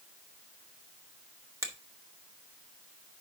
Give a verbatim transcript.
(no speech)